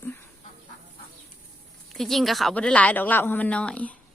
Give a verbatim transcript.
ที่จริงกับเขาบ่ได้หลายดอกเหล้าเพราะมันน้อย